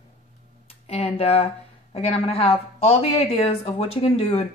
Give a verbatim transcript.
And uh, again, I'm going to have all the ideas of what you can do in